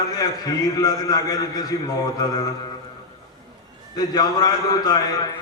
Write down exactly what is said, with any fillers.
ਅਖੀਰਲਾ ਦਿਨ ਆ ਗਿਆ ਜਿੱਥੇ ਅਸੀਂ ਮੌਤ ਦਾ ਦਿਨ ਤੇ ਜਮਰਾਜ ਦੂਤ ਆਏ